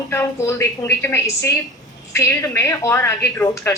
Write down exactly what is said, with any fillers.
town गोल देखूंगी कि मैं इसी फील्ड में और आगे ग्रोथ कर